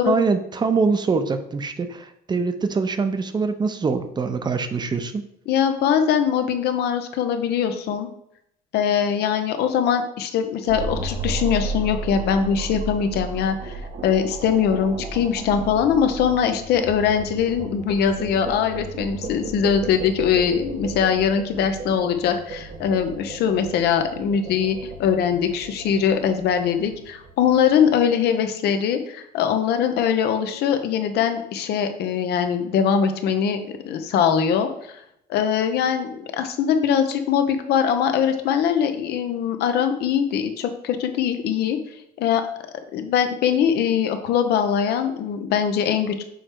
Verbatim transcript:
Aynen tam onu soracaktım işte. Devlette çalışan birisi olarak nasıl zorluklarla karşılaşıyorsun? Ya bazen mobbinge maruz kalabiliyorsun. Ee, yani o zaman işte mesela oturup düşünüyorsun, yok ya ben bu işi yapamayacağım ya, Ee, istemiyorum çıkayım işten falan, ama sonra işte öğrencilerin yazıyor, aa öğretmenim siz- sizi özledik. Ee, mesela yarınki ders ne olacak? Ee, şu mesela müziği öğrendik, şu şiiri ezberledik. Onların öyle hevesleri, e, onların öyle oluşu yeniden işe e, yani devam etmeni e, sağlıyor. Ee, yani aslında birazcık mobbing var ama öğretmenlerle em, aram iyiydi. Çok kötü değil, iyi. Ee, ben beni e, okula bağlayan bence en güç